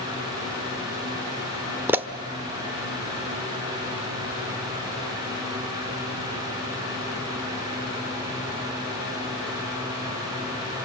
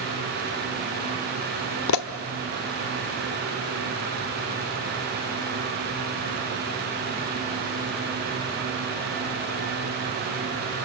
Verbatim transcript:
(no speech)